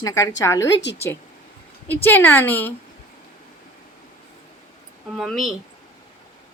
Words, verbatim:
చిన్న కాడికి చాలు ఇచ్చి ఇచ్చే ఇచ్చే నాని మమ్మీ